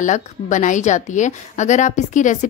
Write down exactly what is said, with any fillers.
पालक बनाई जाती है। अगर आप इसकी रेसिपी